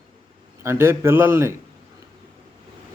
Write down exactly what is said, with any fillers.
అంటే పిల్లల్ని